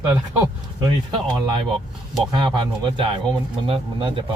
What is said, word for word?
แต่แล้วเดี๋ยวนี้ถ้าออนไลน์บอกบอกห้าพันผมก็จ่ายเพราะมันมันมันน่าจะ